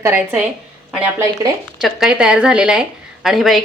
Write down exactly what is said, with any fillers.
करायचं आहे आणि आपला इकडे चक्काही तयार झालेला आहे आणि हे बाई